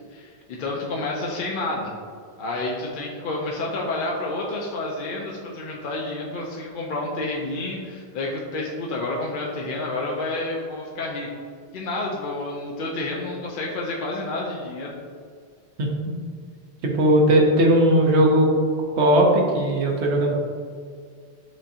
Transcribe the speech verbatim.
Então tu começa sem nada. Aí tu tem que começar a trabalhar para outras fazendas para tu juntar dinheiro para conseguir comprar um terreninho. Daí que tu pensa, puta, agora eu comprei um terreno, agora vai, eu vou ficar rico. Que nada, no teu terreno não consegue fazer quase nada de dinheiro. Tipo, ter, ter um jogo co-op que eu tô jogando